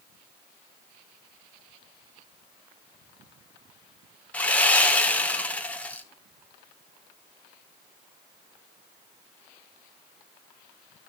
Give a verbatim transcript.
(no speech)